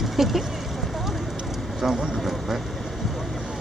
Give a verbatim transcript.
Tamam, hadi.